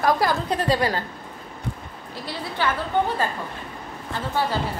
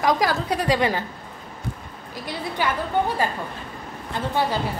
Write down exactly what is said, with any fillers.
কাউকে আদর খেতে দেবে না। একে যদি একটু আদর করবো, দেখো আদর পাওয়া যাবে না।